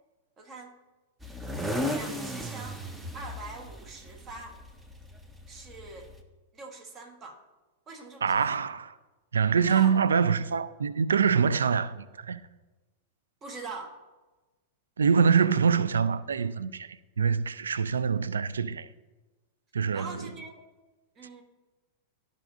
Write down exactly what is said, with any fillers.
我看两支枪二百五十发是六十三磅，为什么这么便宜？啊，两支枪二百五十发，你你都是什么枪呀？你哎，不知道。那有可能是普通手枪吧？那有可能便宜，因为手枪那种子弹是最便宜的，就是然后这边，嗯，